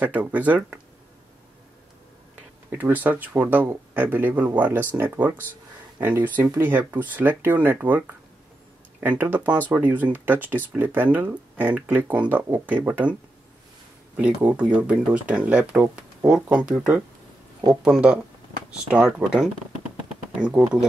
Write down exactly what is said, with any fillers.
set a wizard. It will search for the available wireless networks, and you simply have to select your network, enter the password using the touch display panel, and click on the OK button. Please go to your Windows ten laptop or computer, open the start button and go to the